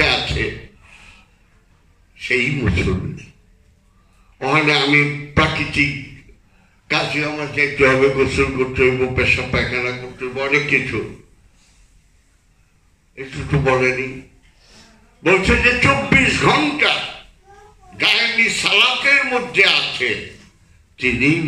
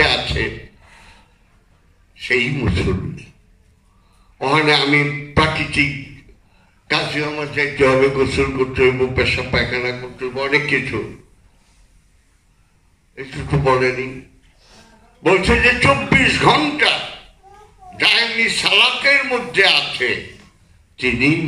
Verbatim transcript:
আছে সেই মুসল্লি। ওখানে আমি প্রাকৃতিক কাজে আমার যাইতে হবে, গোসল করতে হইব, পেশাব পায়খানা করতে হইব, অনেক কিছু। একটু তো বলেনি, বলছে যে চব্বিশ ঘন্টা যায়নি সালাতের মধ্যে আছে তিনি